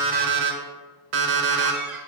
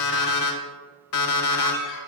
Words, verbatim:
(no speech)